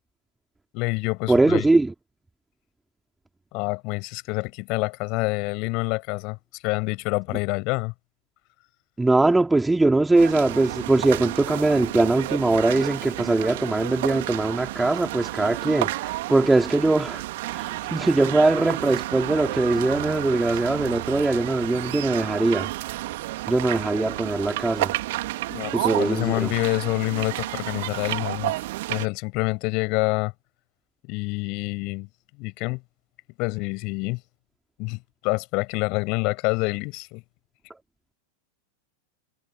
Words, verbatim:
Le y yo pues Por eso fui, sí, ah, como dices que cerquita de la casa de él y no en la casa, es que habían dicho era para ir allá. no, no, pues sí, yo no sé, esa, pues, por si de pronto cambian el plan a última hora, dicen que para salir a tomar en vez de ir a tomar una casa, pues cada quien. Porque es que yo, yo fui al repre después de lo que hicieron esos desgraciados el otro día, yo no, yo, yo no dejaría, yo no dejaría poner la casa, No, si te es que soy ese man sincero. vive solo y no le toca organizar a él mismo. Pues él simplemente llega y... ¿Y qué? Y pues sí, sí, espera que le arreglen la casa y listo.